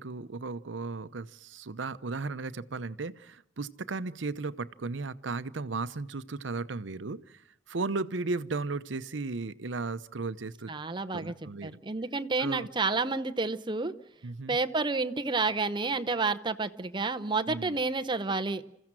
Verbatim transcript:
కు ఒక ఒక ఒక సుధా ఉదాహరణగా చెప్పాలంటే, పుస్తకాన్ని చేతిలో పట్టుకొని, ఆ కాగితం వాసన చూస్తూ చదవటం వేరు. ఫోన్‌లో పీడీఎఫ్ డౌన్‌లోడ్ చేసి, ఇలా స్క్రోల్ చేస్తూ చాలా బాగా చదవటం చెప్పారు. వేరు. ఎందుకంటే, సో నాకు చాలామంది తెలుసు. హుహు. పేపరు ఇంటికి రాగానే అంటే వార్తాపత్రిక మొదట హ్మ్. నేనే చదవాలి.